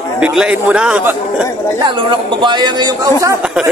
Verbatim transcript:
Biglain mo na. Lalo na kung babae ang iyong kausap.